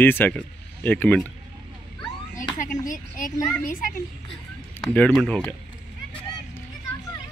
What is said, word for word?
बीस सेकंड एक मिनट एक सेकंड एक मिनट बीस सेकंड डेढ़ मिनट हो गया।